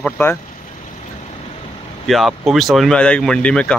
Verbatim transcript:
पड़ता है कि आपको भी समझ में आ जाए कि मंडी में